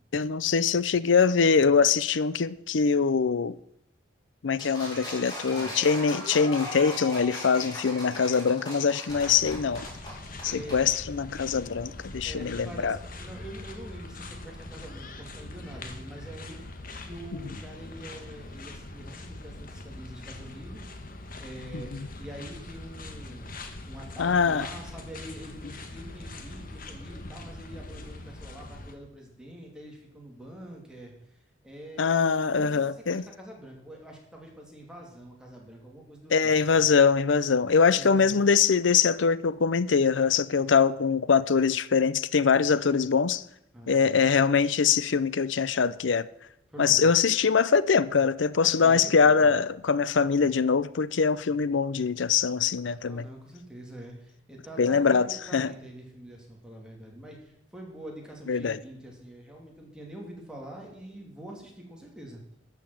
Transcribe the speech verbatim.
Eu não sei se eu cheguei a ver. Eu assisti um que, que o. Como é que é o nome daquele ator? Channing, Channing Tatum, ele faz um filme na Casa Branca, mas acho que não é esse aí, não. Sequestro na Casa Branca, deixa eu É, me eu parei. lembrar. Não, eu, eu não vi Sequestro para Casamento, posso estar enganado, mas é um que o, o cara ele é, ele é segurança das cidades dos Estados Unidos, é, Uhum. e aí tem um, um ataque Ah, lá, sabe? Aí ele, ele, ele tem filho, tem família e tal, mas ele abandona o pessoal lá para cuidar do presidente, aí eles ficam no bunker. É, ah, eu não sei se é aham. Sequestro da Casa Branca, eu acho que talvez pode ser invasão à Casa Branca, alguma coisa do É, tipo. invasão, invasão. Eu acho que é o É, mesmo desse, desse ator que eu comentei, aham, só que eu tava com, com atores diferentes, que tem vários atores bons. É, é ah, realmente esse filme que eu tinha achado que era. Mas eu pronto. assisti, mas faz tempo, cara. Até posso dar uma É, então. espiada com a minha família de novo, porque é um filme bom de, de ação, assim, né, Ah, também. não, com certeza, é. Ele tá, Bem tá, tá no lembrado. meu carente aí de filme de ação, falar a verdade. Mas foi boa a indicação que, Verdade. que, que, assim, eu realmente eu não tinha nem ouvido falar e vou assistir com certeza.